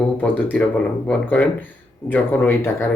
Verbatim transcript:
বহু পদ্ধতির অবলম্বন করেন যখন ওই টাকার